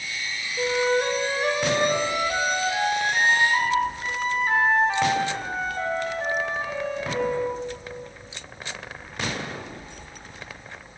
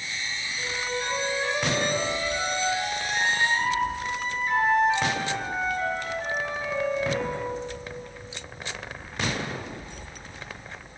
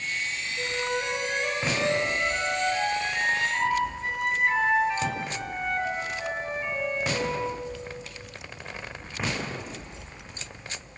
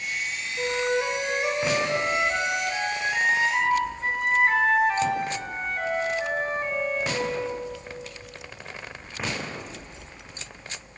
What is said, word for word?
(no speech)